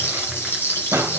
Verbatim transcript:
(no speech)